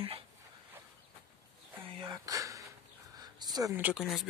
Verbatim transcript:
Jak z zewnątrz go nie zbierać.